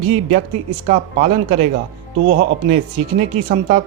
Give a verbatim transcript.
भी व्यक्ति इसका पालन करेगा तो वह अपने सीखने की क्षमता